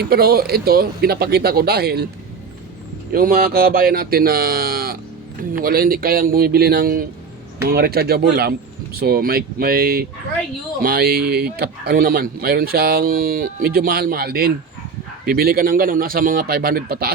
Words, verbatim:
Pero ito, pinapakita ko dahil yung mga kababayan natin na wala hindi kayang bumibili ng mga rechargeable lamp. So may may may kap, ano naman, mayroon siyang medyo mahal-mahal din. Bibili ka ng gano'n, nasa mga five hundred pataas.